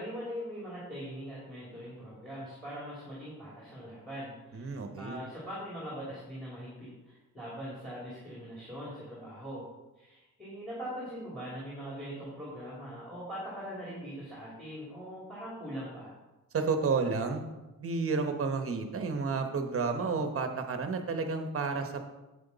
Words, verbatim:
Hiwalayin mo yung mga training at mentoring programs para mas maging patas ang laban. Hmm, Ah, okey. isa pa, may mga batas din na mahigpit laban sa diskriminasyon sa trabaho. Eh, napapansin mo ba na may mga ganitong programa o patakaran na rin dito sa atin o parang kulang pa? Sa totoo lang, bihira ko pa makita yung mga programa o patakaran na talagang para sa